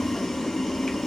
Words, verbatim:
(no speech)